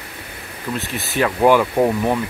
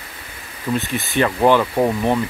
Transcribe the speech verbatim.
que eu me esqueci agora qual o nome